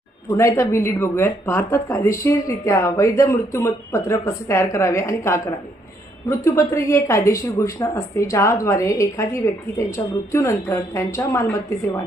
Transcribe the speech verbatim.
पुन्हा एकदा be lead बघूयात. भारतात कायदेशीररित्या वैध मृत्यूपत्र कसे तयार करावे आणि का करावे. मृत्यूपत्र ही एक कायदेशीर घोषणा असते ज्याद्वारे एखादी व्यक्ती त्यांच्या मृत्यूनंतर त्यांच्या मालमत्तेचे वाटप